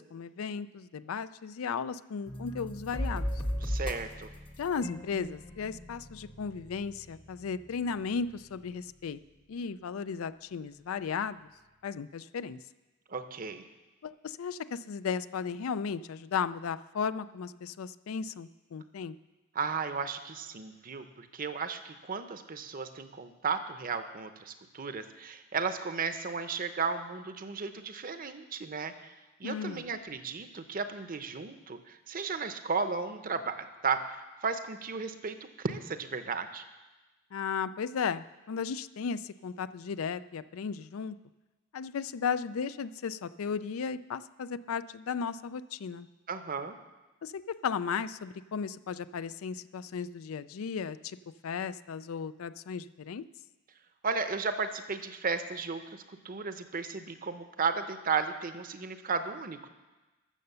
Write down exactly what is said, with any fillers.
como eventos, debates e aulas com conteúdos variados. Certo. Já nas empresas, criar espaços de convivência, fazer treinamentos sobre respeito e valorizar times variados faz muita diferença. Ok. Você acha que essas ideias podem realmente ajudar a mudar a forma como as pessoas pensam com o tempo? Ah, eu acho que sim, viu? Porque eu acho que quando as pessoas têm contato real com outras culturas, elas começam a enxergar o mundo de um jeito diferente, né? E eu também Hum, acredito que aprender junto, seja na escola ou no trabalho, tá? Faz com que o respeito cresça de verdade. Ah, pois é. Quando a gente tem esse contato direto e aprende junto, a diversidade deixa de ser só teoria e passa a fazer parte da nossa rotina. Aham. Você quer falar mais sobre como isso pode aparecer em situações do dia a dia, tipo festas ou tradições diferentes? Olha, eu já participei de festas de outras culturas e percebi como cada detalhe tem um significado único.